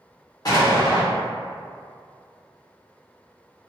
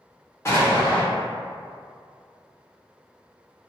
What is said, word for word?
(no speech)